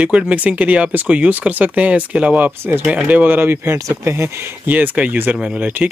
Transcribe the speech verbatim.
Liquid mixing के लिए आप इसको यूज़ कर सकते हैं। इसके अलावा आप इसमें अंडे वगैरह भी फेंट सकते हैं। ये इसका यूज़र मैनुअल है, ठीक।